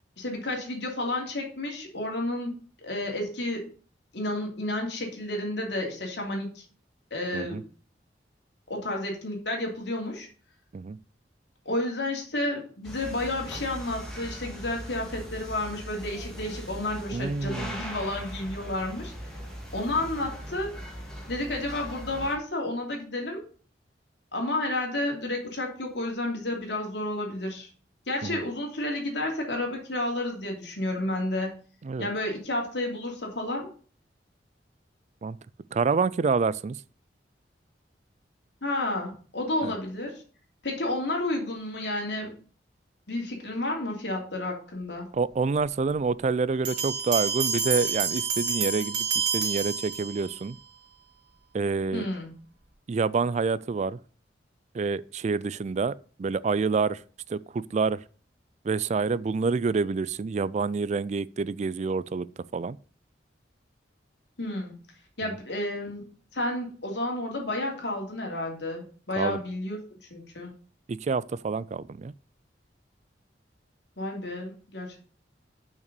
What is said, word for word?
İşte birkaç video falan çekmiş. Oranın e, eski inan, inanç şekillerinde de işte şamanik Hı e, hı. o tarz etkinlikler yapılıyormuş. Hı hı. O yüzden işte bize bayağı bir şey anlattı. İşte güzel kıyafetleri varmış, böyle değişik değişik. Onlar da böyle cadı gibi Hmm. falan giyiniyorlarmış. Onu anlattı. Dedik acaba burada varsa ona da gidelim. Ama herhalde direkt uçak yok, o yüzden bize biraz zor olabilir. Gerçi Hmm. uzun süreli gidersek araba kiralarız diye düşünüyorum ben de. Yani Evet, böyle iki haftayı bulursa falan. mantıklı. Karavan kiralarsınız. Ha, o da Evet. olabilir. Peki onlar uygun mu yani? Bir fikrin var mı fiyatları hakkında? O- onlar sanırım otellere göre çok daha uygun. Bir de yani istediğin yere gidip istediğin yere çekebiliyorsun. Ee, Hmm. yaban hayatı var. Ee, şehir dışında böyle ayılar, işte kurtlar vesaire bunları görebilirsin. Yabani rengeyikleri geziyor ortalıkta falan. Hmm. Ya Hı. e, sen o zaman orada bayağı kaldın herhalde. Bayağı Kaldım. biliyorsun çünkü. İki hafta falan kaldım ya. Vay be. Gerçekten.